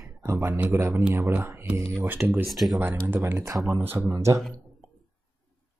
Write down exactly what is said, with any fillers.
भन्ने कुरा पनि यहाँबाट ए वेस्टर्न हिस्ट्रीको बारेमा तपाईहरुले थाहा पाउन सक्नुहुन्छ।